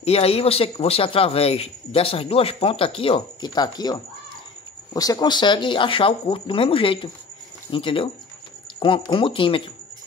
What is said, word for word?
E aí você, você através dessas duas pontas aqui, ó, que tá aqui, ó, você consegue achar o curto do mesmo jeito, entendeu? Com, com multímetro.